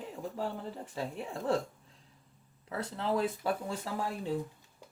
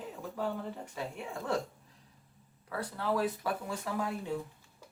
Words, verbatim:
Yeah, with bottom of the duck say. Yeah, look. Person always fucking with somebody new.